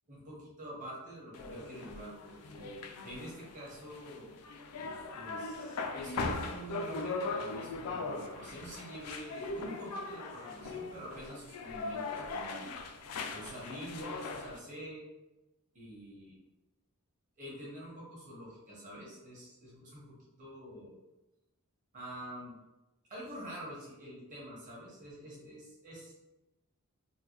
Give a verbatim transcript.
Un poquito aparte de lo que yo quiero llevar, porque en este caso, pues, es un sí, sí llevé un poquito de programación, pero apenas sus movimientos con los amigos, hacer y entender un poco su lógica, ¿sabes? Es, es, es un poquito ah, algo raro el, si- el tema, ¿sabes? Es, es, es, es